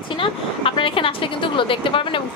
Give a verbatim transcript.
না, আপনারা এখানে আসলে কিন্তু এগুলো দেখতে পারবেন এবং